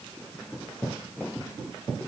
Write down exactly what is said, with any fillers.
(no speech)